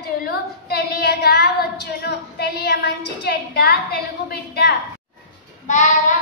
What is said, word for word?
తెలియగా వచ్చును తెలియ మంచి చెడ్డ తెలుగు బిడ్డ. బాగా